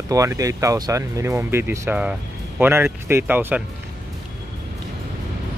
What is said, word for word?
two hundred eight thousand. Minimum bid is uh, one hundred fifty-eight thousand.